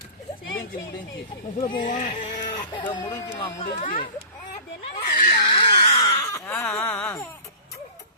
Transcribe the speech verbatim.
முடிஞ்சு முடிஞ்சு பஸ்ல போவா இதோ முடிஞ்சுமா முடிஞ்சு ஆ ஆ